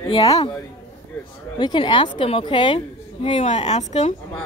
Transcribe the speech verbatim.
Yeah. We can ask him, okay? Here, you want to ask him?